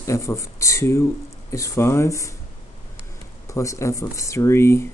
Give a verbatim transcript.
f of two is five, plus f of three